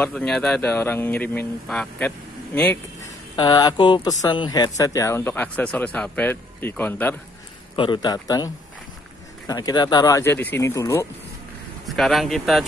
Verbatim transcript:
Ternyata ada orang ngirimin paket. Ini uh, aku pesen headset ya untuk aksesoris H P di counter, baru datang. Nah, kita taruh aja di sini dulu. Sekarang kita